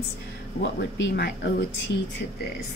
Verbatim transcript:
What would be my O T to this?